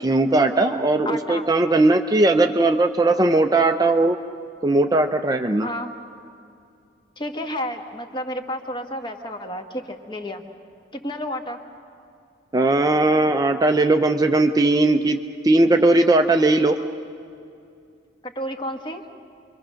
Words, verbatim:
गेहूं का आटा। और उसको एक आटा। काम करना कि अगर तुम्हारे पास थोड़ा सा मोटा आटा हो तो मोटा आटा ट्राई करना। हाँ ठीक है है मतलब मेरे पास थोड़ा सा वैसा वाला है, ठीक है ले लिया। कितना लूँ आटा? आ, आटा ले लो कम से कम तीन की तीन कटोरी तो आटा ले ही लो। कटोरी कौन सी?